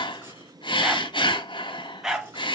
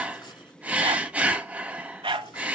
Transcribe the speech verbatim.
(no speech)